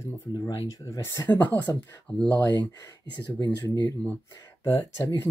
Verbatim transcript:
more from the range, but the rest of the miles I'm, I'm lying. This is a Winsor and Newton one. But um, you can